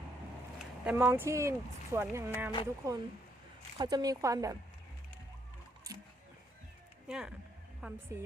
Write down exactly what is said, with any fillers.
แต่มองที่สวนอย่างงามเลยทุกคนเขาจะมีความแบบเนี่ยความสี